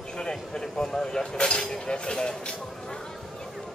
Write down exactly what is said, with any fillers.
Şu renk telefonlar yaklaşık mesela